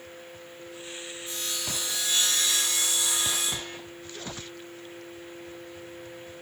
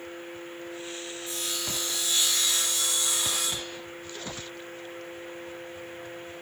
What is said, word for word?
(no speech)